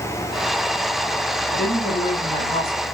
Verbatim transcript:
Didn't believe my husband.